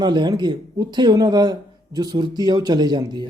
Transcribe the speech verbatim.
ਲੈਣਗੇ ਉੱਥੇ ਉਹਨਾਂ ਦਾ ਜੋ ਸੁਰਤੀ ਆ ਉਹ ਚਲੇ ਜਾਂਦੀ ਆ।